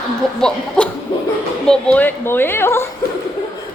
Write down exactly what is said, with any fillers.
뭐, 뭐, 뭐, 뭐, 뭐, 뭐예요?